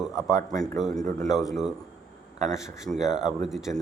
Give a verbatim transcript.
అపార్ట్మెంట్లు, ఇండివిడ్యువల్ హౌజులు కన్స్ట్రక్షన్గా అభివృద్ధి చెంది